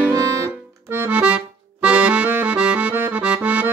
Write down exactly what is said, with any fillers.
(no speech)